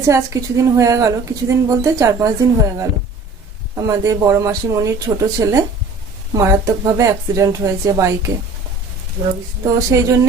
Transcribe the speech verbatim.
আজ কিছুদিন হয়ে গেল, কিছুদিন বলতে চার পাঁচ দিন হয়ে গেল, আমাদের বড় মাসিমণির ছোট ছেলে মারাত্মকভাবে অ্যাক্সিডেন্ট হয়েছে বাইকে। তো সেই জন্য